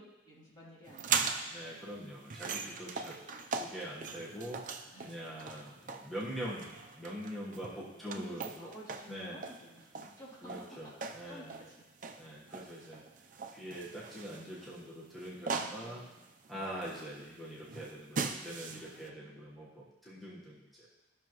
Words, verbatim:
집안일이 아니에요. 네, 그럼요. 자기 집도 그게 안 되고 그냥 명령, 명령과 복종으로. 네, 그렇죠. 네, 네, 그래서 이제 귀에 딱지가 앉을 정도로 들은 결과 아 이제 이건 이렇게 해야 되는구나, 이제는 이렇게 해야 되는구나, 뭐, 뭐 등등등 이제